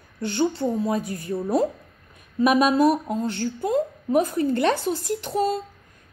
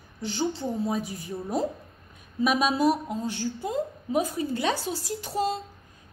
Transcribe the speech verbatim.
joue pour moi du violon. Ma maman en jupon m'offre une glace au citron.